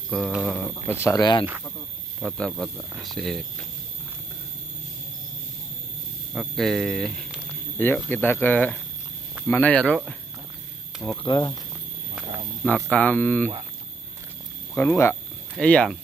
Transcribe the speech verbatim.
ke pesarean foto-foto asik. Oke, yuk kita ke mana ya, Ru? Mau ke makam, makam bukan Wak, Eyang.